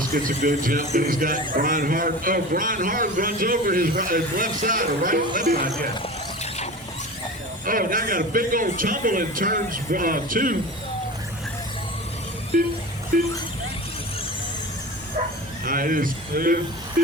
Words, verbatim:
Gets a good jump, and he's got Brian Hart. Oh, Brian Hart runs over his, his left side, or right, left side, yeah. Oh, now got a big old tumble in turns uh, two. Uh, it is. It is